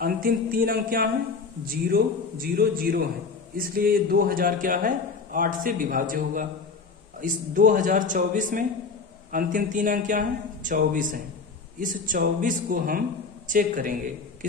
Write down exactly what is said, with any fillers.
अंतिम तीन अंक क्या है, जीरो जीरो जीरो है, इसलिए दो हजार क्या है, आठ से विभाज्य होगा। इस दो हजार चौबीस में अंतिम तीन अंक क्या है, चौबीस है। इस चौबीस को हम चेक करेंगे।